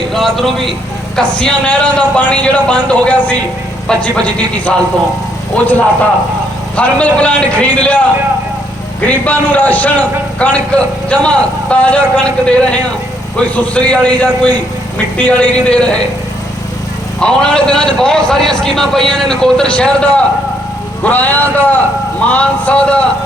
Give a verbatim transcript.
ਰਾਤ ਨੂੰ ਵੀ ਕੱਸੀਆਂ ਨਹਿਰਾਂ ਦਾ ਪਾਣੀ ਜਿਹੜਾ ਬੰਦ ਹੋ ਗਿਆ ਸੀ ਪੱਚੀ ਪੱਚੀ ਤੀਹ ਸਾਲ ਤੋਂ ਉਹ ਚਲਾਤਾ। ਥਰਮਲ ਪਲਾਂਟ ਖਰੀਦ ਲਿਆ, ਗਰੀਬਾਂ ਨੂੰ ਰਾਸ਼ਨ ਕਣਕ ਜਮਾ ਤਾਜ਼ਾ ਕਣਕ ਦੇ ਰਹੇ ਹਾਂ, ਕੋਈ ਸੁਸਰੀ ਵਾਲੀ ਜਾਂ ਕੋਈ ਮਿੱਟੀ ਵਾਲੀ ਨਹੀਂ ਦੇ ਰਹੇ। ਆਉਣ ਵਾਲੇ ਦਿਨਾਂ 'ਚ ਬਹੁਤ ਸਾਰੀਆਂ ਸਕੀਮਾਂ ਪਈਆਂ ਨੇ, ਨਕੋਦਰ ਸ਼ਹਿਰ ਦਾ, ਗੁਰਾਇਆਂ ਦਾ, ਮਾਨਸਾ ਦਾ,